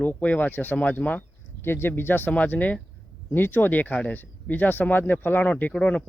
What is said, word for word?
લોકો એવા છે સમાજમાં કે જે બીજા સમાજને નીચો દેખાડે છે, બીજા સમાજને ફલાણો ઢીકડો ને